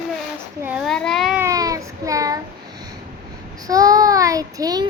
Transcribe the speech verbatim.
Esclav, Esclav. So I think